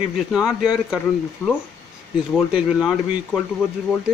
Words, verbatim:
If it is not there, current will flow. This voltage will not be equal to what this voltage.